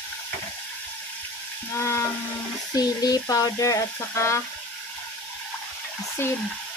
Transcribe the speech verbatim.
ng sili powder at saka asin.